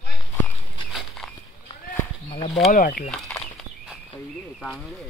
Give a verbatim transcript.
मला बॉल वाटला. चांगले